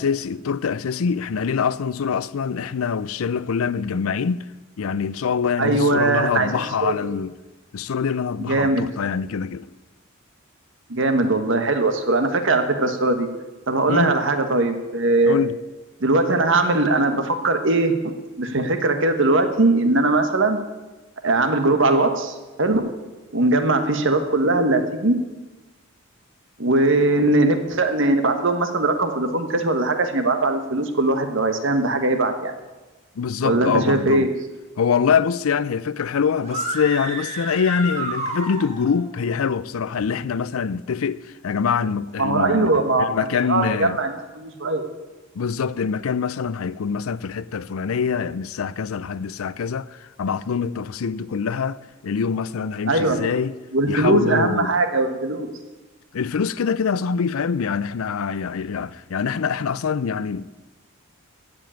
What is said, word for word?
اساسي، التورته الاساسي احنا لينا اصلا صوره، اصلا احنا والشله كلها متجمعين يعني ان شاء الله. يعني دي ايوه، الصوره اللي انا عايز هطبعها على الصورة. ال... الصوره دي اللي انا هطبعها على جامد. التورته يعني كده كده. جامد والله، حلوه الصوره، انا فاكر على فكره الصوره دي. طب هقول لك على امم حاجه، طيب قول آه، لي. دلوقتي انا هعمل، انا بفكر ايه في فكره كده دلوقتي، ان انا مثلا اعمل جروب على الواتس، حلو، ونجمع فيه الشباب كلها اللي هتيجي، ونبدا نبعت لهم مثلا رقم فودافون كاش ولا حاجه عشان يبعتوا على الفلوس، كل واحد لو هيساهم بحاجه يبعت يعني. بالظبط، ولا انت اه شايف برضه. ايه؟ هو والله بص، يعني هي فكرة حلوة، بس يعني بس انا ايه يعني اللي انت فكرة الجروب هي حلوة بصراحة، اللي احنا مثلا نتفق يا جماعة الم- ما هو الم- ايوه، ما المكان. اه نجمع الناس كل شويه. بالظبط، المكان مثلا هيكون مثلا في الحتة الفلانية من الساعة كذا لحد الساعة كذا، ابعت لهم التفاصيل دي كلها، اليوم مثلا هيمشي ايوه، ازاي، والفلوس اهم يحاولوا. حاجه، والفلوس. الفلوس كده كده يا صاحبي، فاهم يعني احنا يعني يعني احنا احنا اصلا يعني